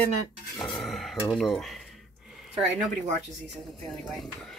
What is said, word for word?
In it. I don't know. It's alright, nobody watches these anyway.